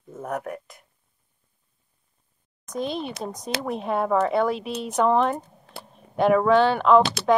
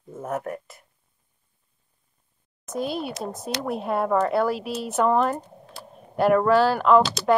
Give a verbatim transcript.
Love it. See, you can see we have our L E Ds on that'll run off the back.